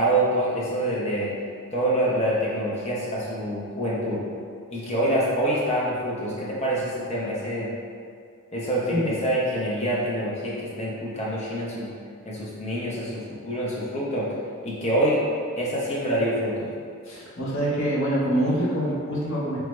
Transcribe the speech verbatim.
todo eso de de todo lo de la tecnología a su juventud y que hoy das hoy está dando frutos. ¿Qué te parece ese tema, ese eso que esa ingeniería, tecnología que está inculcando China en sus en sus niños, en su futuro, en su fruto, y que hoy esa siembra dio fruto? Vos sabés que, bueno, como último, último